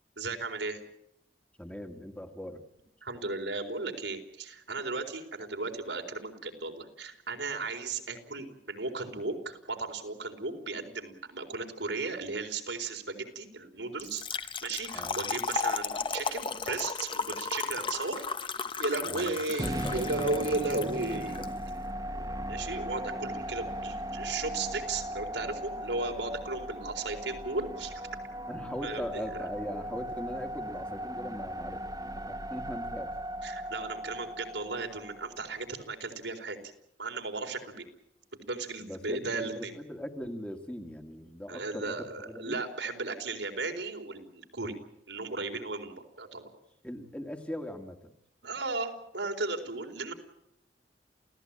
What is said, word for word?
ازيك عامل ايه؟ تمام، انت اخبارك؟ الحمد لله. بقول لك ايه، انا دلوقتي انا دلوقتي بقى اكلمك بجد والله. انا عايز اكل من ووك اند ووك، مطعم اسمه ووك اند ووك بيقدم مأكولات كوريه اللي هي السبايسي سباجيتي النودلز. ماشي. اه. واجيب مثلا تشيكن بريست with chicken and sour. يا لهوي اه. يا لهوي يا لهوي. ماشي. واقعد اكلهم كده بالشوب ستيكس، لو انت عارفهم، اللي هو بقعد اكلهم بالعصايتين دول. انا حاولت أ- يعني حاولت ان انا اكل بالعصايتين دول، ما ما عرفتش. ما نفعش. لا انا بكلمك بجد والله، دول من امتع الحاجات اللي انا اكلت بيها في حياتي، مع اني ما بعرفش اكل بيها. كنت بمسك ال- بس انت بايديا انت الاثنين. بتحب الاكل الصيني، يعني ده اكتر اكل لا, بتحبه ليه؟ لا بحب الاكل الياباني والكوري، انهم قريبين قوي من بعض طبعا. ال- الاسيوي عامه. اه ما تقدر تقول، لان